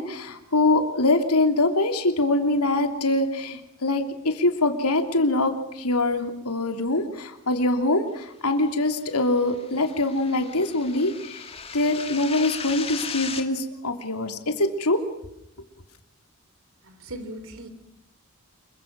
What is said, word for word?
who lived in Dubai. She told me that uh, like if you forget to lock your uh, room or your home and you just uh, left your home like this only, there no one is going to steal things of yours. Is it true? Absolutely.